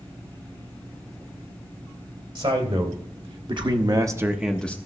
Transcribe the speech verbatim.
Side note, between master and dis